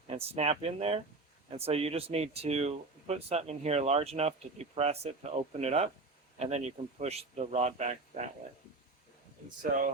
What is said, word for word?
and snap in there. And so you just need to put something in here large enough to depress it to open it up, and then you can push the rod back that way. And so